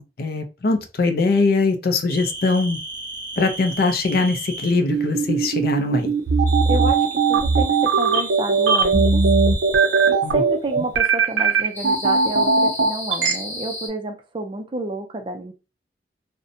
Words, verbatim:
Eh, pronto, tua ideia e tua sugestão pra tentar chegar nesse equilíbrio que vocês chegaram aí. Eu acho que tudo tem que ser conversado antes. Sempre tem uma pessoa que é mais organizada e a outra que não é, né. Eu, por exemplo, sou muito louca da lim